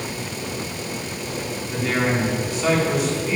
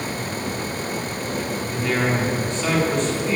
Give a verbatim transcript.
And there are Cypress